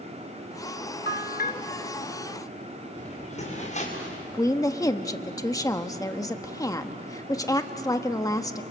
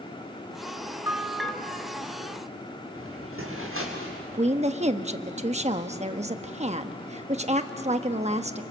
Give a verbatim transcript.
Between the hinge of the two shelves there is a pad, which acts like an elastic